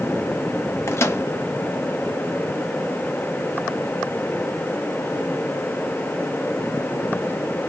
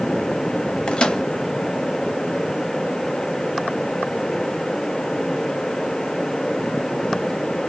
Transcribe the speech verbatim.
(no speech)